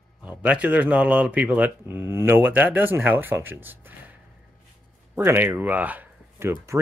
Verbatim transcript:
I'll bet you there's not a lot of people that know what that does and how it functions. We're going to uh, do a brief